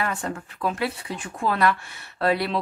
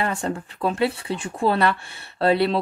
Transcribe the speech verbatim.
c'est un peu plus complet parce que du coup on a euh, les mots